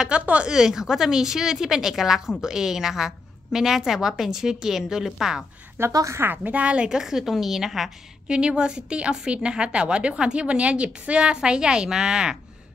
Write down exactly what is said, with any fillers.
แล้วก็ตัวอื่นเขาก็จะมีชื่อที่เป็นเอกลักษณ์ของตัวเองนะคะไม่แน่ใจว่าเป็นชื่อเกมด้วยหรือเปล่าแล้วก็ขาดไม่ได้เลยก็คือตรงนี้นะคะ University Office นะคะแต่ว่าด้วยความที่วันนี้หยิบเสื้อไซส์ใหญ่มา